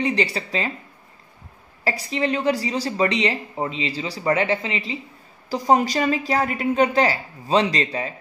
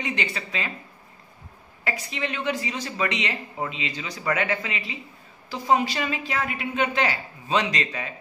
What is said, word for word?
देख सकते हैं x की वैल्यू अगर जीरो से बड़ी है और ये जीरो से बड़ा है डेफिनेटली, तो फंक्शन हमें क्या रिटर्न करता है, वन देता है।